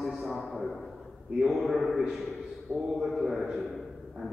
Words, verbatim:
This our hope, the order of bishops, all the clergy,